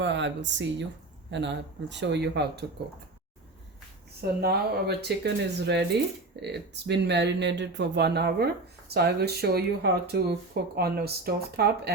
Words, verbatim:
I will see you and I will show you how to cook. So now our chicken is ready. It's been marinated for one hour. So I will show you how to cook on a stove top.